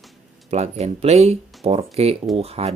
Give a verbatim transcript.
Plug and Play four K U H